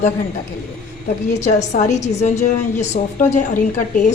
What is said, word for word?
आधा घंटा के लिए, ताकि ये सारी चीज़ें जो हैं ये सॉफ्ट हो जाए और इनका टेस्ट